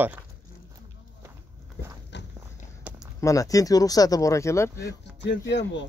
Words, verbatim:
Mana tentga ruxsati bor akalar. Tenti ham bor.